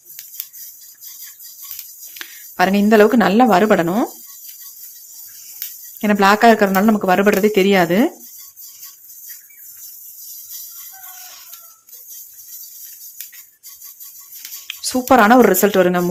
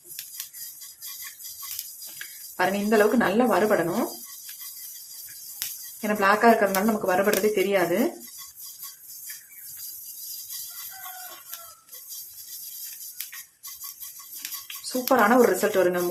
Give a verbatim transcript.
பாருங்க, இந்த அளவுக்கு நல்லா வறுபடணும். ஏன்னா பிளாக்கா இருக்கிறதுனால நமக்கு வறுபடுறதே தெரியாது. சூப்பரான ஒரு ரிசல்ட் வருங்க.